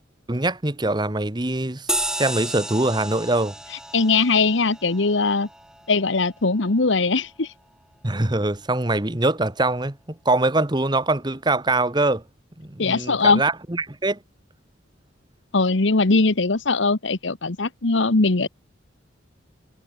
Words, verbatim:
cứng nhắc như kiểu là mày đi xem mấy sở thú ở Hà Nội đâu. Em nghe hay nha, kiểu như ờ, đây gọi là thú ngắm người ấy. Xong mày bị nhốt ở trong ấy, có mấy con thú nó còn cứ cào cào cơ. Thì đã sợ Ừm, không? cảm giác cũng mạnh phết. Ờ nhưng mà đi như thế có sợ không? Tại kiểu cảm giác ờ, mình ở